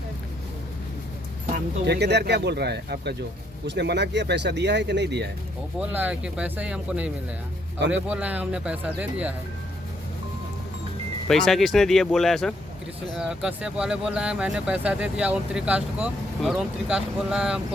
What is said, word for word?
तो ठेकेदार क्या बोल रहा है आपका, जो उसने मना किया, पैसा दिया है कि नहीं दिया है? वो बोल रहा है कि पैसा ही हमको नहीं मिलेगा, और ये बोल रहे हैं हमने पैसा दे दिया है। पैसा किसने दिया बोला है सर? कश्यप वाले बोल रहे हैं मैंने पैसा दे दिया ओम त्रिकाष्ट को, और ओम त्रिकाष्ट बोल रहा है हमको